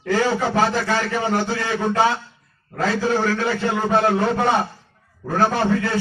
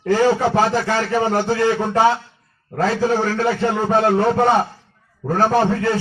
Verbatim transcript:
ఏ ఒక్క పాత కార్యక్రమం రద్దు చేయకుండా రైతులకు రెండు లక్షల రూపాయల లోపల రుణమాఫీ చేసి